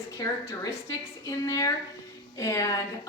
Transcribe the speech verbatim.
characteristics in there, and